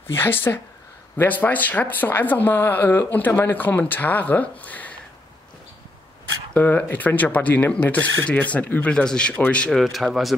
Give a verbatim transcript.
Wie heißt der? Wer es weiß, schreibt es doch einfach mal äh, unter meine Kommentare. Äh, Adventure Buddy, nehmt mir das bitte jetzt nicht übel, dass ich euch äh, teilweise